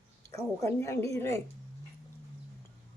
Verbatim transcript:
เข้ากันอย่างดีเลย